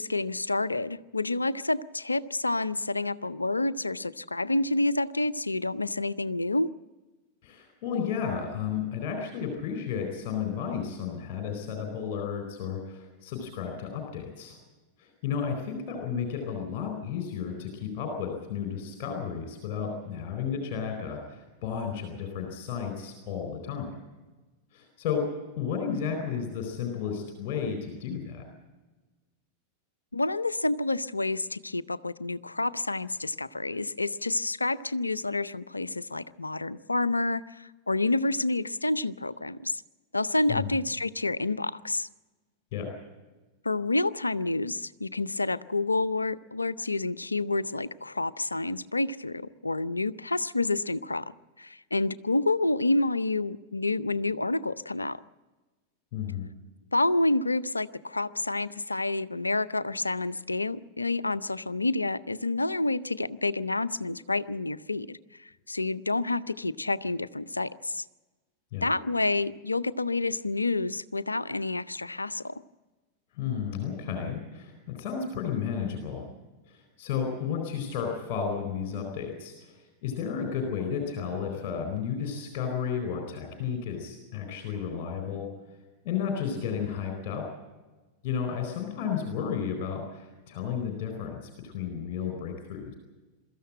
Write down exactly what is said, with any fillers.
getting started. Would you like some tips on setting up alerts or subscribing to these updates so you don't miss anything new? Well, yeah, um, I'd actually appreciate some advice on how to set up alerts or subscribe to updates. You know, I think that would make it a lot easier to keep up with new discoveries without having to check a bunch of different sites all the time. So, what exactly is the simplest way to do that? One of the simplest ways to keep up with new crop science discoveries is to subscribe to newsletters from places like Modern Farmer or University Extension programs. They'll send updates Hmm. straight to your inbox. Yeah. For real time news, you can set up Google alert- alerts using keywords like crop science breakthrough or new pest resistant crop. And Google will email you new, when new articles come out. hmm Following groups like the Crop Science Society of America or Silence Daily on social media is another way to get big announcements right in your feed, so you don't have to keep checking different sites. Yeah. That way, you'll get the latest news without any extra hassle. Hmm, okay. That sounds pretty manageable. So, once you start following these updates, is there a good way to tell if a new discovery or technique is actually reliable and not just getting hyped up? You know, I sometimes worry about telling the difference between real breakthroughs.